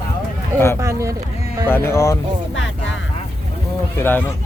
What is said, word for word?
เออปลาเนื้อเด็ดปลาเนื้ออ่อนสิบบาทจ้าโอ้เสียดายเนาะ